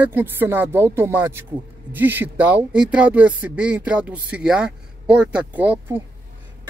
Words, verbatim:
ar-condicionado automático digital, entrada U S B, entrada auxiliar, porta-copo,